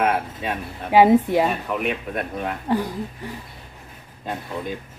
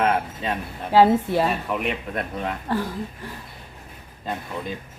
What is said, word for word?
ยันยันเสียยันเขาเล็บประจันคุณวะยันเขาเล็บ